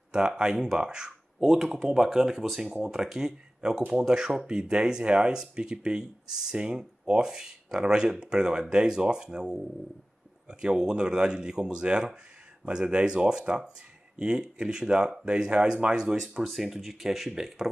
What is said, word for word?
tá aí embaixo. Outro cupom bacana que você encontra aqui é o cupom da Shopee, dez reais, PicPay cem off, tá? Na verdade, perdão, é dez off, né? O, aqui é o O, na verdade, li como zero, mas é dez off, tá? E ele te dá dez reais mais dois por cento de cashback.